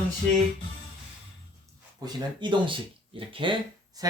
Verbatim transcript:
방식, 보시는 이동식, 이렇게 세